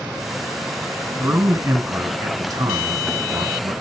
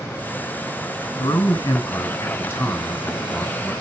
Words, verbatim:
The Roman Emperor at the time was Mark